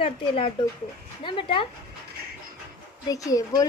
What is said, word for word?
करती है लाडो को ना बेटा। देखिए बोल